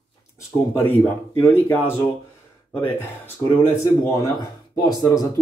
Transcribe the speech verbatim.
scompariva. In ogni caso, vabbè, scorrevolezza è buona, post rasatura